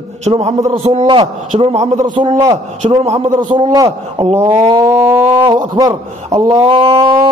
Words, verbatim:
شنو محمد رسول الله، شنو محمد رسول الله، شنو محمد رسول الله. الله أكبر. الله